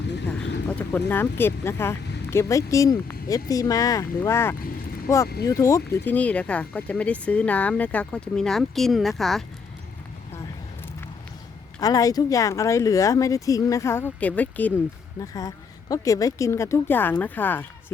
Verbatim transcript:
นี่ค่ะก็จะขนน้ำเก็บนะคะเก็บไว้กิน เอฟ ซี มาหรือว่าพวก ยูทูบ อยู่ที่นี่แหละค่ะก็จะไม่ได้ซื้อน้ำนะคะก็จะมีน้ำกินนะคะอะไรทุกอย่างอะไรเหลือไม่ได้ทิ้งนะคะก็เก็บไว้กินนะคะก็เก็บไว้กินกันทุกอย่างนะคะ